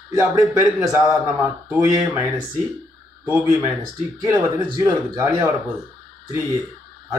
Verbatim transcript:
இது அப்படியே பெருக்குங்க சாதாரணமாக. டூ ஏ minus C two B minus D கீழே பார்த்தீங்கன்னா ஜீரோ இருக்குது, ஜாலியாக வரப்போகுது த்ரீ ஏ.